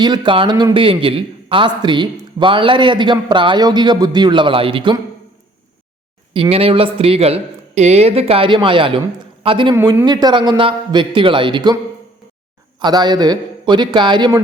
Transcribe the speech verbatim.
യിൽ കാണുന്നുണ്ട് എങ്കിൽ ആ സ്ത്രീ വളരെയധികം പ്രായോഗിക ബുദ്ധിയുള്ളവളായിരിക്കും. ഇങ്ങനെയുള്ള സ്ത്രീകൾ ഏത് കാര്യമായാലും അതിന് മുന്നിട്ടിറങ്ങുന്ന വ്യക്തികളായിരിക്കും. അതായത് ഒരു കാര്യമുണ്ട്